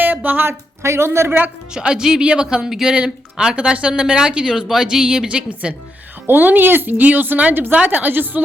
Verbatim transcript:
Bahar. Hayır, onları bırak. Şu acıyı bir ye bakalım, bir görelim. Arkadaşlarına merak ediyoruz, bu acıyı yiyebilecek misin? Onu niye yiyorsun anneciğim? Zaten acı su